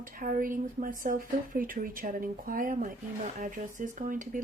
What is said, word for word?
tarot reading with myself, feel free to reach out and inquire. My email address is going to be